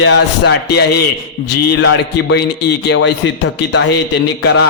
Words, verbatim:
त्यासाठी आहे जी Ladki Bahin e KYC थकीत आहे त्यांनी करा।